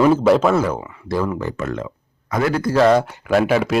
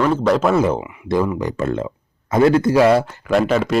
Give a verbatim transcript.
దేవునికి భయపడలేవు దేవునికి భయపడలేవు అదే రీతిగా ఇక్కడ అంటాడు